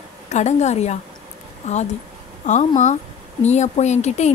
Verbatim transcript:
கடங்காரியா? ஆதி: ஆமாம், நீ அப்போ என்கிட்ட